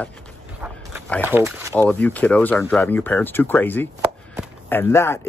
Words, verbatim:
I hope all of you kiddos aren't driving your parents too crazy. And that